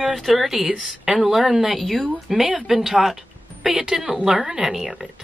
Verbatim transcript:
your thirties and learn that you may have been taught, but you didn't learn any of it.